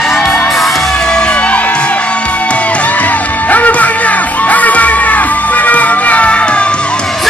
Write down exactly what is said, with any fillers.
Everybody now! Everybody now!